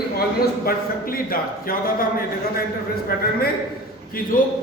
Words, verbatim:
Almost perfectly dark. क्या होता था, हमने देखा था इंटरफेरेंस पैटर्न में कि जो